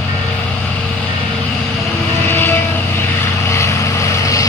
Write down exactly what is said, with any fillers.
(no speech)